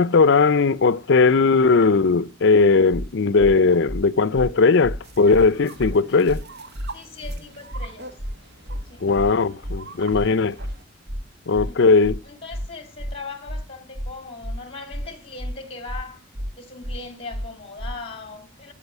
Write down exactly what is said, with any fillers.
restaurante, hotel eh, de, de cuántas estrellas, podría decir, cinco estrellas. Sí, sí, es cinco estrellas. Sí. Wow, me imaginé. Ok. Entonces se, se trabaja bastante cómodo. Normalmente el cliente que va es un cliente acomodado.